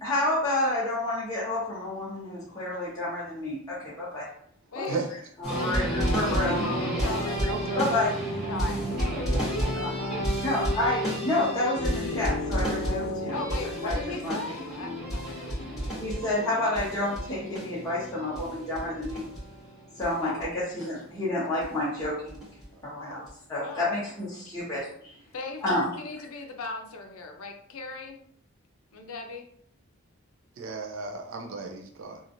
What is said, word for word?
How about I don't want to get help from a woman who's clearly dumber than me? Okay, bye-bye. Wait. Bye-bye. No, I, no, that was in the chat, so I removed him. Oh, wait, what did he say? He said, how about I don't take any advice from a woman dumber than me? So I'm like, I guess he didn't, he didn't like my joking around, so that makes me stupid. Babe, um, you need to be the bouncer here, right, Carrie and Debbie? Yeah, I'm glad he's gone.